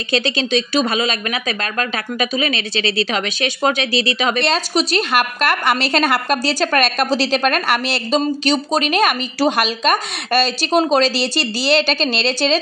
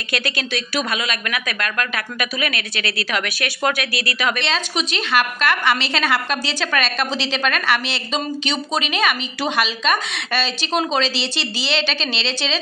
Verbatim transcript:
খেতে কিন্তু একটু ভালো লাগবে না, তাই বারবার ঢাকনাটা তুলে নেড়ে চেড়ে দিতে হবে। শেষ পর্যায়ে দিয়ে দিতে হবে পেঁয়াজ কুচি হাফ কাপ, আমি এখানে হাফ কাপ দিয়েছি, আপনারা এক কাপও দিতে পারেন। আমি একদম কিউব করি নি, আমি একটু হালকা চিকন করে দিয়েছি। দিয়ে এটাকে নেড়ে চেড়ে